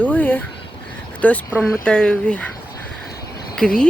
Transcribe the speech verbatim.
Хтось Прометеєві квіт.